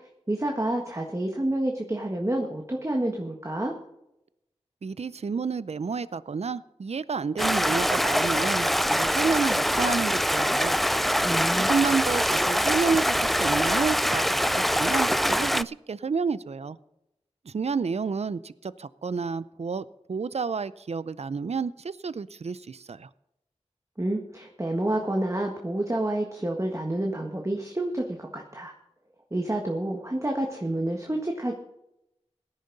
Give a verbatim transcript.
의사가 자세히 설명해주게 하려면 어떻게 하면 좋을까? 미리 질문을 메모해 가거나 이해가 안 되는 용어가 나오면 바로 설명을 요청하는 게 좋아요. 음, 한 번 더 자세히 설명해 주실 수 있나요? 라고 부탁하면 대부분 쉽게 설명해 줘요. 중요한 내용은 직접 적거나 보호, 보호자와의 기억을 나누면 실수를 줄일 수 있어요. 음, 메모하거나 보호자와의 기억을 나누는 방법이 실용적일 것 같아. 의사도 환자가 질문을 솔직하게